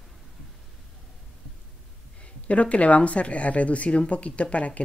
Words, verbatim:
Yo creo que le vamos a, re a reducir un poquito para que